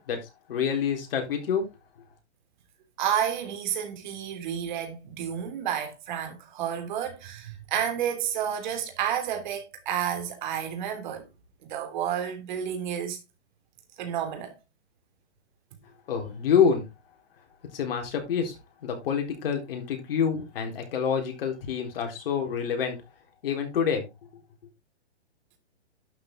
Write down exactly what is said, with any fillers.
that's really stuck with you? I recently reread Dune by Frank Herbert, and it's uh, just as epic as I remembered. The world building is phenomenal. Oh, Dune. It's a masterpiece. The political intrigue and ecological themes are so relevant even today.